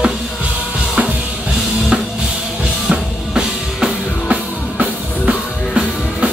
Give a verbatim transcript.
(no speech)